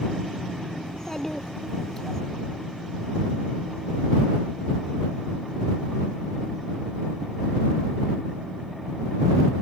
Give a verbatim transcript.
Aduh.